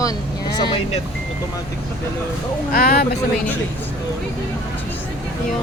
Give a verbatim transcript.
Yan. Sa may net, automatic na dalawa. Ah, basta may net.